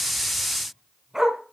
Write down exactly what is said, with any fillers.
(no speech)